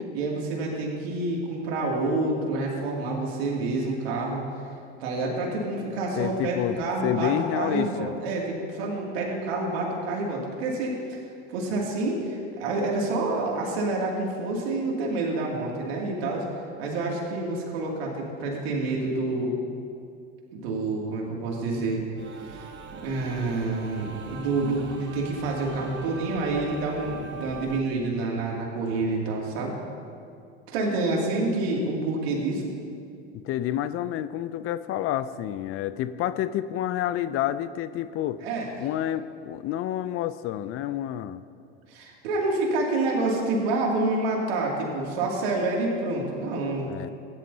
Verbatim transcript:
E aí você vai ter que comprar outro, reformar você mesmo o carro, tá ligado? Pra tu não ficar É só pega o tipo, carro, ser bate bem o carro e realista. volta. É, tipo, só não pega o carro, bate o carro e volta. Porque se fosse assim, a- era só acelerar com força e não ter medo da morte, né? E tal. Mas eu acho que você colocar, tipo, pra ter medo do, do, como é que eu posso dizer? ah, do, do- de ter que fazer o carro todinho, aí ele dá, um, dá uma diminuída na, na, na corrida e tal, sabe? Tu tá entendendo assim que o porquê disso? Entendi mais ou menos como tu quer falar, assim. É tipo, pra ter tipo uma realidade e ter tipo É, uma, em- não uma emoção, né? Uma. pra não ficar aquele negócio tipo, ah, vou me matar, tipo, só acelera e pronto. Não, É,